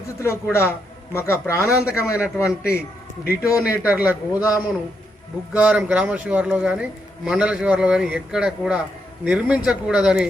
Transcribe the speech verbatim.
పరిస్థితిలో కూడా మాకు ప్రాణాంతకమైనటువంటి డిటోనేటర్ల గోదామును బుగ్గారం గ్రామ శివారులో కానీ మండల శివారులో కానీ ఎక్కడ కూడా నిర్మించకూడదని